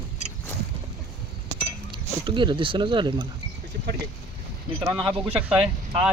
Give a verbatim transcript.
कुठं गेलं दिसणं झालं मला. मित्रांनो हा बघू शकताय, हा